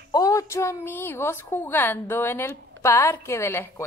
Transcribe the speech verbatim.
ocho amigos jugando en el parque de la escuela.